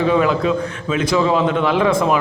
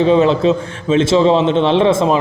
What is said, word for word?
വിളക്ക് വെളിച്ചമൊക്കെ വന്നിട്ട് നല്ല രസമാണ്.